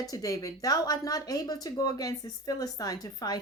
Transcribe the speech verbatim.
to David, thou art not able to go against this Philistine to fight